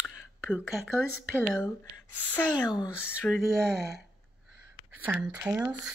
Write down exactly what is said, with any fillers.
Pukekko's pillow sails through the air. Fantail's